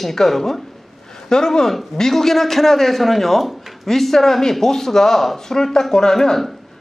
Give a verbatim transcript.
그러니까 여러분, 여러분 미국이나 캐나다에서는요, 윗사람이 보스가 술을 딱 권하면